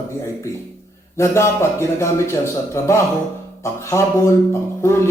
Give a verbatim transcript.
V I P na dapat ginagamit yan sa trabaho, panghabol, panghuli,